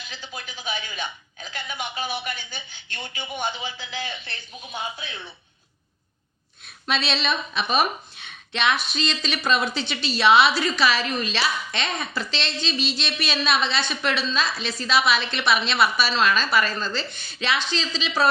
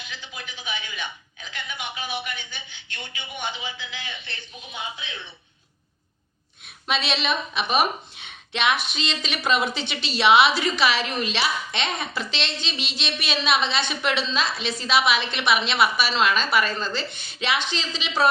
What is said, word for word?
രാഷ്ട്രീയത്തിൽ പോയിട്ടൊന്നും കാര്യമില്ല. എനിക്ക് എന്റെ മക്കളെ നോക്കാൻ ഇന്ന് യൂട്യൂബും അതുപോലെ തന്നെ ഫേസ്ബുക്കും മാത്രമേ ഉള്ളൂ. മതിയല്ലോ. അപ്പം രാഷ്ട്രീയത്തിൽ പ്രവർത്തിച്ചിട്ട് യാതൊരു കാര്യവുമില്ല. ഏഹ് പ്രത്യേകിച്ച് ബി ജെ പി എന്ന് അവകാശപ്പെടുന്ന ലസിത പാലക്കൽ പറഞ്ഞ വർത്താനമാണ് പറയുന്നത്. രാഷ്ട്രീയത്തിൽ